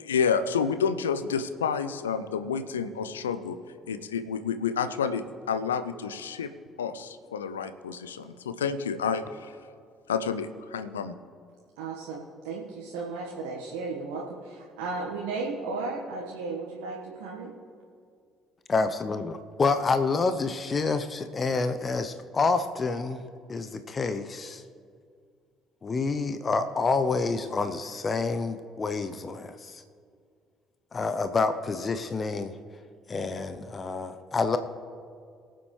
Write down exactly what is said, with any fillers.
Yeah, so we don't just despise um, the waiting or struggle. It, it we, we, we actually allow it to shape us for the right position. So thank you. I actually hang on. Awesome. Thank you so much for that share. You're welcome. Uh, Renee or uh, Jay, would you like to comment? Absolutely. Well, I love the shift, and as often is the case, we are always on the same wavelength uh, about positioning, and uh, I love